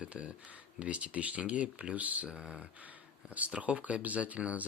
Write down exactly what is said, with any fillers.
Это двести тысяч тенге, плюс страховка обязательно